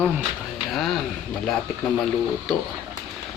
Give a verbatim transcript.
Ayan, malapit na maluto.